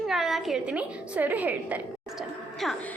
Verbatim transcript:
ಗಳನ್ನ ಕೇಳ್ತೀನಿ. ಸೊ ಇವರು ಹೇಳ್ತಾರೆ. ಹಾಂ,